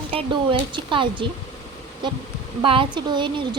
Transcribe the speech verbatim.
त्या डोळ्याची काळजी, तर बाळाचे डोळे निर्जन